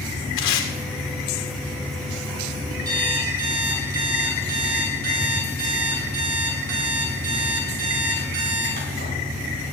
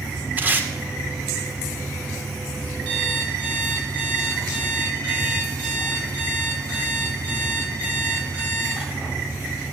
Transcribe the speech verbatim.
(no speech)